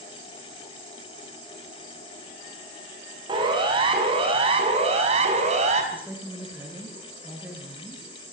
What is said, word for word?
Second minute heaven, all day long.